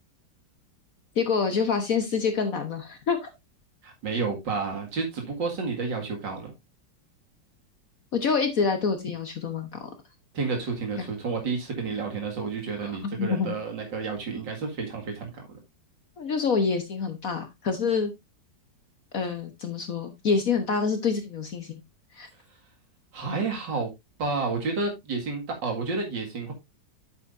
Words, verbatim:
结果就发现世界更难了。没有吧？就只不过是你的要求高了，我觉得我一直以来对我自己要求都蛮高的。听得出，听得出。从我第一次跟你聊天的时候，我就觉得你这个人的那个要求应该是非常非常高的。就是我野心很大，可是呃，怎么说？野心很大，但是对自己没有信心。还好吧，我觉得野心大，哦，我觉得野心